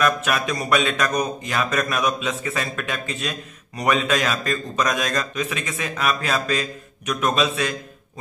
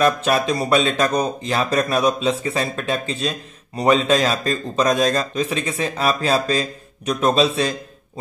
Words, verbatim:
आप चाहते हो मोबाइल डेटा को यहाँ पे रखना तो प्लस के साइन पे टैप कीजिए, मोबाइल डेटा यहाँ पे ऊपर आ जाएगा। तो इस तरीके से आप यहाँ पे जो टॉगल्स है